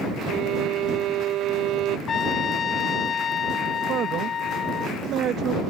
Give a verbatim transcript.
Pardon, may I talk